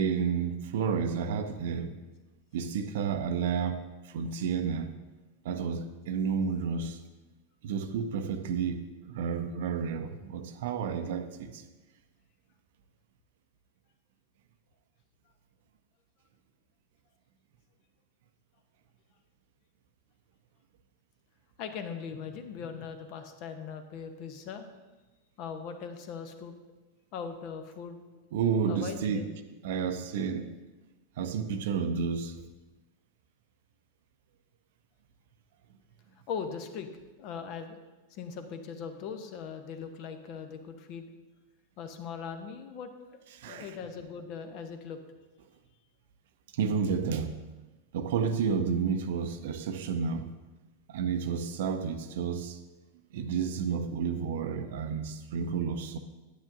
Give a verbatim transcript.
In Florence, I had a Vistica Alaya Frontier that was enormous. It was cooked perfectly ra- rare, but how I liked it. I can only imagine beyond uh, the pasta and uh, pi- pizza. Uh, what else uh, stood out uh, food Oh, uh, the wise in steak I have seen. I've seen picture of those. Oh, the streak. Uh, I've seen some pictures of those. Uh, they look like uh, they could feed a small army. What it as a good uh, as it looked. Even better, the quality of the meat was exceptional, and it was served with just a drizzle of olive oil and sprinkle of salt.